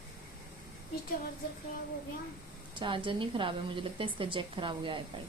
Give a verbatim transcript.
ये चार्जर खराब हो गया। चार्जर नहीं खराब है, मुझे लगता है इसका जैक खराब हो गया आईपैड